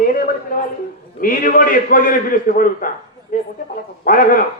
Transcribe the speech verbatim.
నేనేమని పిలవాలి? మీరు కూడా ఎక్కువగానే పిలిస్తే పలుకుతా, లేకుంటే పలకను.